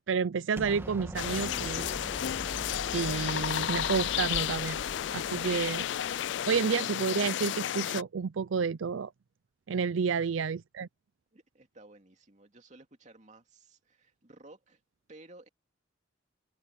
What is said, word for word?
pero empecé a salir con mis amigos y, y me fue gustando también. Así que hoy en día se podría decir que escucho un poco de todo en el día a día, ¿viste? Está buenísimo. Yo suelo escuchar más rock, pero